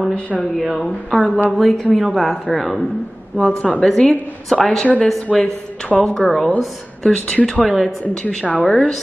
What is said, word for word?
I want to show you our lovely communal bathroom while it's not busy. So I share this with twelve girls. There's two toilets and two showers.